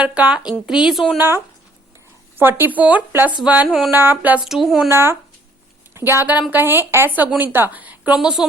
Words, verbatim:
का इंक्रीज होना, forty four plus one होना, प्लस टू होना, या अगर हम कहें असगुणिता क्रोमोसोम